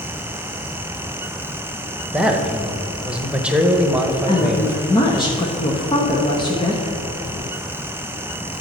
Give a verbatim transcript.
That animal was materially modified later. Much what your father was, you bet.